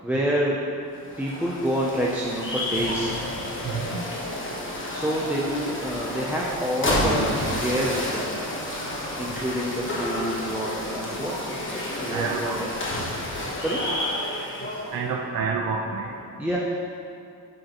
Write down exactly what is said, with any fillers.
where people go on treks, you know, for days. So they do, uh, they have all the gear with them, including the food, water, what? Nine o'clock. Sorry? Kind of nine o'clock. Yeah,